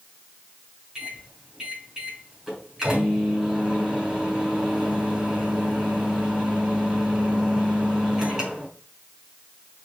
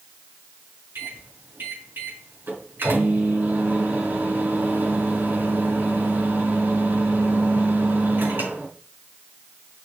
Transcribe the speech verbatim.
(no speech)